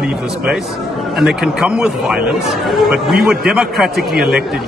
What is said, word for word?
leave this place, and they can come with violence, but we were democratically elected